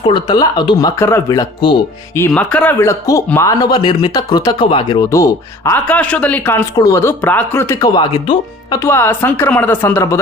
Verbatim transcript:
ಕೊಳ್ಳುತ್ತಲ್ಲ ಅದು ಮಕರ ವಿಳಕ್ಕು. ಈ ಮಕರ ವಿಳಕ್ಕು ಮಾನವ ನಿರ್ಮಿತ ಕೃತಕವಾಗಿರುವುದು. ಆಕಾಶದಲ್ಲಿ ಕಾಣಿಸ್ಕೊಳ್ಳುವುದು ಪ್ರಾಕೃತಿಕವಾಗಿದ್ದು ಅಥವಾ ಸಂಕ್ರಮಣದ ಸಂದರ್ಭದಲ್ಲಿ